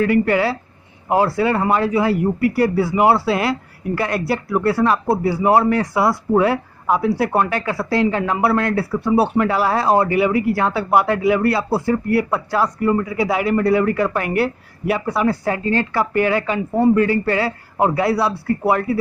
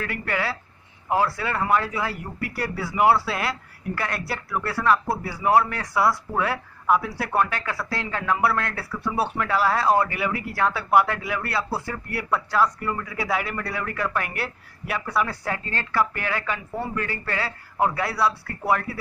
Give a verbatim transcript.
Trading pair है और seller हमारे जो है यूपी के बिजनौर से हैं। इनका एग्जैक्ट लोकेशन आपको बिजनौर में सहसपुर है, आप इनसे कांटेक्ट कर सकते हैं। इनका नंबर मैंने डिस्क्रिप्शन बॉक्स में डाला है। और डिलीवरी की जहाँ तक बात है, डिलीवरी आपको सिर्फ ये पचास किलोमीटर के दायरे में डिलीवरी कर पाएंगे। ये आपके सामने सेंटिनेट का पेयर है, कंफर्म ब्रीडिंग पेयर है। और गाइज आप इसकी क्वालिटी